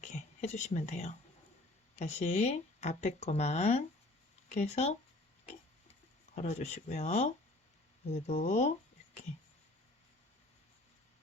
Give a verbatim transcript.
이렇게 해주시면 돼요. 다시 앞에 거만 이렇게 해서 이렇게 걸어주시고요. 여기도 이렇게